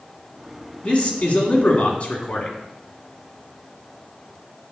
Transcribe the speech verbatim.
This is a LibriVox recording.